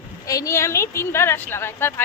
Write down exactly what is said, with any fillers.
এই নিয়ে আমি তিনবার আসলাম, একবার